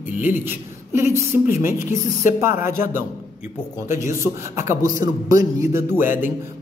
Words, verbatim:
e Lilith, Lilith simplesmente quis se separar de Adão e por conta disso acabou sendo banida do Éden